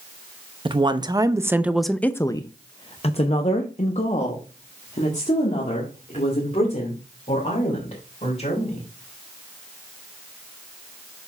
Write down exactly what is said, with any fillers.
At one time, the center was in Italy, at another in Gaul, and at still another it was in Britain or Ireland or Germany.